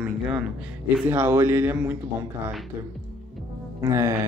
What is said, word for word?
não me engano. Esse Raul, ele é muito bom character. É,